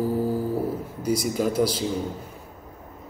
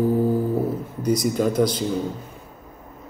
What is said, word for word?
Desidratación.